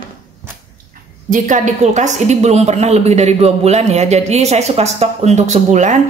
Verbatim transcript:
Jika di kulkas ini belum pernah lebih dari dua bulan ya, jadi saya suka stok untuk sebulan.